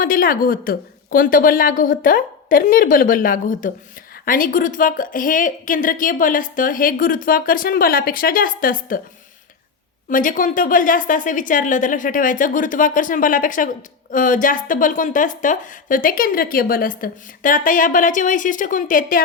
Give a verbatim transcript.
मध्ये लागू होतं. कोणतं बल लागू होतं तर निर्बल बल लागू होतं. आणि गुरुत्वाक हे केंद्रकीय बल असतं हे गुरुत्वाकर्षण बलापेक्षा जास्त असतं. म्हणजे कोणतं बल जास्त असं विचारलं तर लक्षात ठेवायचं गुरुत्वाकर्षण बलापेक्षा जास्त बल कोणतं असतं तर ते केंद्रकीय बल असतं. तर आता या बलाची वैशिष्ट्य कोणती आहेत ते